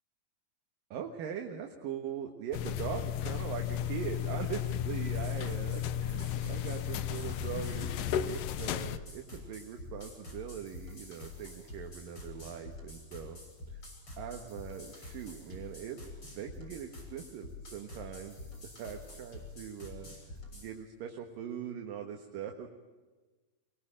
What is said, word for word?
Okay, that's cool. Yeah, the dog is kinda like a kid, honestly. I, uh, I got this little dog, and it's, uh, it's a big responsibility, you know, taking care of another life, and so I've, uh shoot, man, it they can get expensive sometimes. I've tried to, uh, get 'em special food and all this stuff.